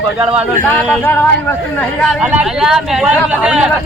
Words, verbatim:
બગાડવાનો ના બગાડવાની વસ્તુ નહીં આવી. અલા મેડમ